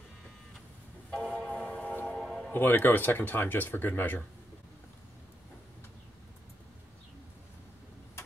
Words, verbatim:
We'll let it go a second time just for good measure.